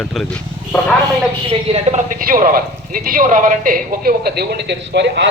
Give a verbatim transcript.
ప్రధానమైన విషయం ఏంటి అంటే మనం నిత్యజీవం రావాలి. నిత్యజీవం రావాలంటే ఒకే ఒక దేవుణ్ణి తెలుసుకోవాలి.